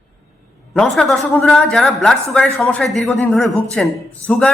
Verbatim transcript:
নমস্কার দর্শক বন্ধুরা, যারা ব্লাড সুগারের সমস্যায় দীর্ঘদিন ধরে ভুগছেন, সুগার